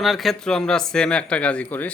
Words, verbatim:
রান্নার ক্ষেত্রে আমরা সেম একটা কাজই করি।